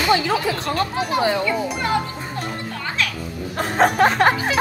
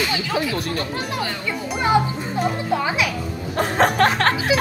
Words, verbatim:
이렇게 강압한 거예요. 뭐야, 진짜 아무것도 안 해.